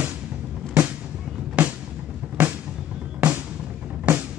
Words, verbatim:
(no speech)